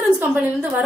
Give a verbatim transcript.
insurance கம்பெனில இருந்து வர